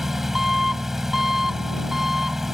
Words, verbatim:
(no speech)